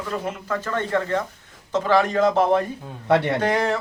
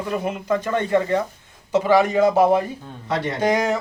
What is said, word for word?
ਮਤਲਬ ਹੁਣ ਤਾਂ ਚੜਾਈ ਕਰ ਗਿਆ ਪਪਰਾਲੀ ਵਾਲਾ ਬਾਬਾ ਜੀ ਤੇ